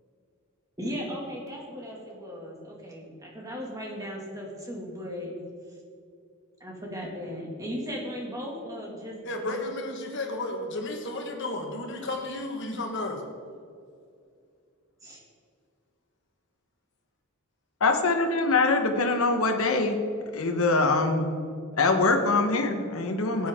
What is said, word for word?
Yeah, okay, that's what else it was. Okay, because I was writing down stuff too, but I forgot that. And you said bring both or just Yeah, bring as many as you can. Jamisa, what you doing? Do we come to you or you come to us? I said it didn't matter depending on what day. Either um at work or I'm here. I ain't doing much.